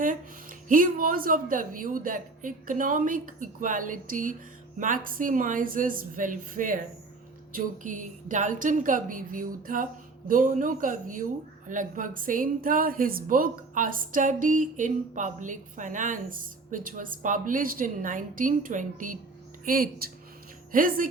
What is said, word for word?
He was of the view that economic equality maximizes welfare, जो कि Dalton का भी व्यू था. दोनों का व्यू लगभग सेम था. His book A Study in Public Finance, which was published in nineteen twenty-eight. His